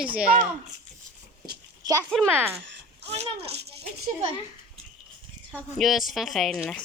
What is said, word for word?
bizi. Getirme. Oynamıyorum. Yusuf'un xeyrinə.